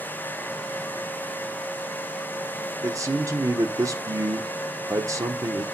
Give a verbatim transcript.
It seemed to me that this view had something